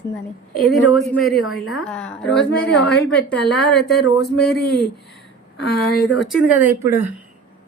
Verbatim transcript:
ఇది rosemary oil rosemary oil పెట్టాలా లేకపోతే రోజ్మేరీ ఇది వచ్చింది కదా ఇప్పుడు